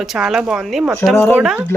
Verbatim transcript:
చాలా బాగుంది మొత్తం కూడా